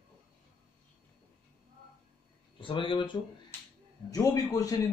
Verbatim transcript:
तो समझ गए बच्चों, जो भी क्वेश्चन